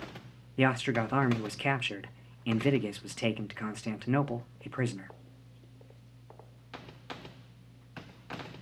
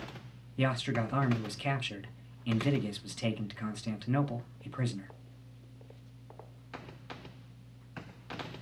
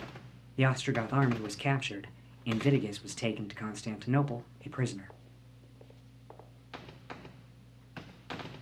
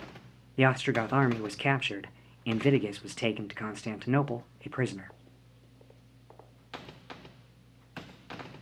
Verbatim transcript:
The Ostrogoth army was captured, and Vitiges was taken to Constantinople a prisoner.